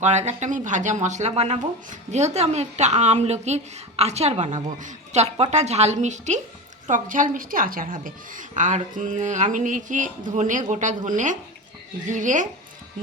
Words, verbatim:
কড়াইতে একটা আমি ভাজা মশলা বানাবো, যেহেতু আমি একটা আমলকির আচার বানাবো, চটপটা ঝাল মিষ্টি টক ঝাল মিষ্টি আচার হবে। আর আমি নিয়েছি ধনে, গোটা ধনে, জিরে,